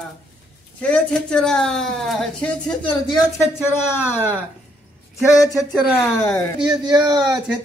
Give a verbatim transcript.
채채채라 채채채라 디어 채채라 채채채라 디어 디어 채